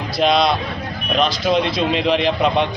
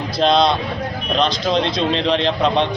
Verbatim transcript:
च्या राष्ट्रवादीचे उमेदवार या प्रभाग